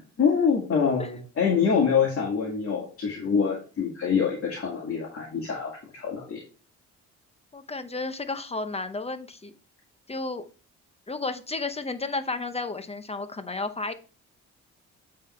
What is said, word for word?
嗯，哎，你有没有想过，你有就是如果你可以有一个超能力的话，你想要什么超能力？我感觉这是个好难的问题。就如果是这个事情真的发生在我身上，我可能要花